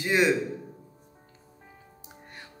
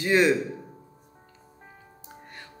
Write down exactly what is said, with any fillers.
Dieu.